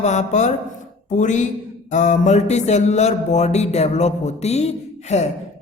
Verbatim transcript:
वहाँ पर पूरी मल्टी सेलुलर बॉडी डेवलप होती है।